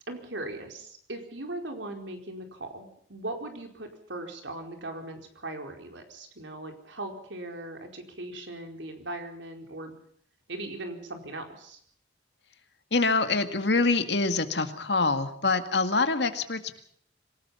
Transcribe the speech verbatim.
I'm curious, if you were the one making the call, what would you put first on the government's priority list? You know, like healthcare, education, the environment, or maybe even something else? You know, it really is a tough call, but a lot of experts